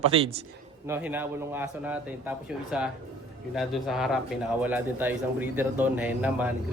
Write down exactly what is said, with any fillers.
Patids. No, hinawal ng aso natin. Tapos yung isa, yun na dun sa harap, pinakawala din tayo isang breeder doon. Hen naman,